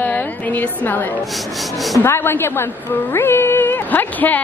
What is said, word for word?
They need to smell it. Buy one, get one free. Okay.